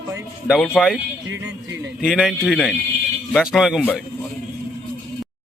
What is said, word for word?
Double five three nine three nine. ভাই আসসালামু আলাইকুম ভাই।